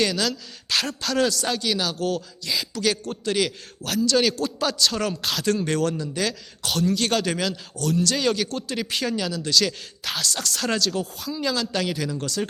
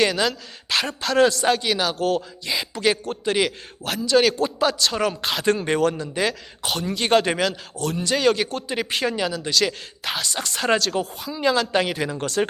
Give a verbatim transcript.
에는 파릇파릇 싹이 나고 예쁘게 꽃들이 완전히 꽃밭처럼 가득 메웠는데 건기가 되면 언제 여기 꽃들이 피었냐는 듯이 다 싹 사라지고 황량한 땅이 되는 것을